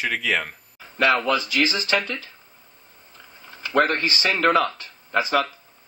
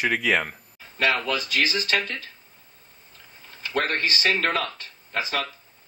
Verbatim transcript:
it again. Now, was Jesus tempted? Whether he sinned or not, that's not